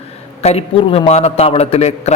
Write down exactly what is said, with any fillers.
കരിപ്പൂർ വിമാനത്താവളത്തിലെ